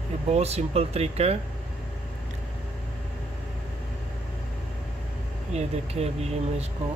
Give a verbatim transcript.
ਇਹ ਬਹੁਤ ਸਿੰਪਲ तरीका है। ये देखिए अभी मैं इसको